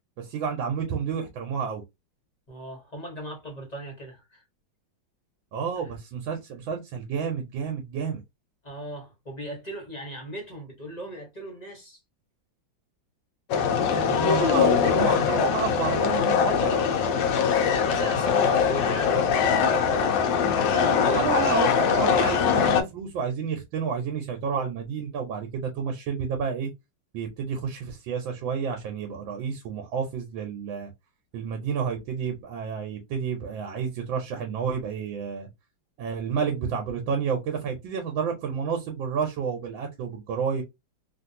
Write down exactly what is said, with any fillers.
بس يجي عند عمتهم دي ويحترموها قوي. اه هما الجماعه بتوع بريطانيا كده. اه بس مسلسل مسلسل جامد جامد جامد. اه وبيقتلوا يعني عمتهم بتقول لهم يقتلوا الناس. فلوس وعايزين يختنوا وعايزين يسيطروا على المدينة. وبعد كده توماس شيلبي ده بقى ايه بيبتدي يخش في السياسة شوية عشان يبقى رئيس ومحافظ لل للمدينة. وهيبتدي يبقى يبتدي يبقى عايز يترشح ان هو يبقى ي- الملك بتاع بريطانيا وكده. فهيبتدي يتدرج في المناصب بالرشوة وبالقتل وبالجرايم.